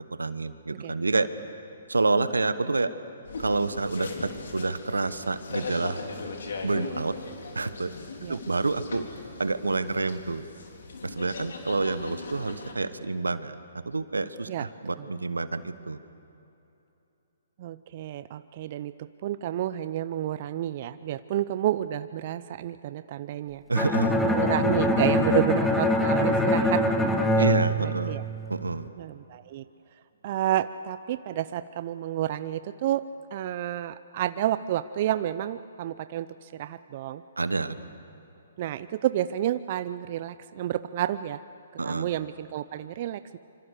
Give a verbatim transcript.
Kurangin gitu kan. Oke. Jadi kayak seolah-olah kayak aku tuh kayak kalau misalkan udah ter udah kerasa gejala burnout itu Iya. baru aku agak mulai ngerem tuh. Nah, sebenarnya kan kalau yang lurus tuh harusnya kayak seimbang. Aku tuh kayak susah Iya. buat menyeimbangkan itu. Oke oke, dan itu pun kamu hanya mengurangi ya, biarpun kamu udah berasa nih tanda-tandanya, mengurangi nggak yang bener-bener total istirahat ya Iya, berarti bener, ya? mhm. Mmm, baik, eee, tapi pada saat kamu mengurangi itu tuh, eee, ada waktu-waktu yang memang kamu pakai untuk istirahat dong? Ada. Nah itu tuh biasanya yang paling rileks yang berpengaruh ya, ke kamu Heeh. yang bikin kamu paling rileks